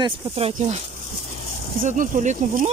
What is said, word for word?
потратила за одну туалетную бумагу.